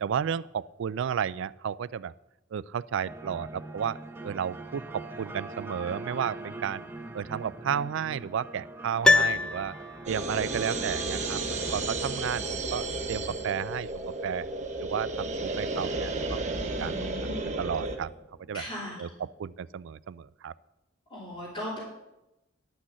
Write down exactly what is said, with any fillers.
แต่ว่าเรื่องขอบคุณเรื่องอะไรอย่างเงี้ยเขาก็จะแบบเออเข้าใจตลอดแล้วเพราะว่าเออเราพูดขอบคุณกันเสมอไม่ว่าเป็นการเอ่อทำกับข้าวให้หรือว่าแกะข้าวให้หรือว่าเตรียมอะไรก็แล้วแต่อย่างเงี้ยครับก่อนเขาทำงานผมก็เตรียมกาแฟให้ชงกาแฟหรือว่าทำซุปให้เขาเนี่ยก็มีการบอกกันตลอดครับเขาก็จะแบบค่ะเออขอบคุณกันเสมอๆครับ อ๋อก็